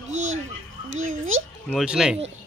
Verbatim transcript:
మొలిచినాయి